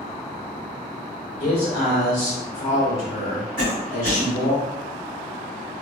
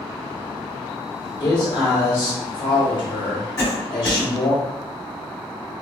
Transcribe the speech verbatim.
Is as followed her as she walked